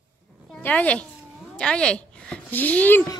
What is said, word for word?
Chơi gì? Chơi gì? Riêng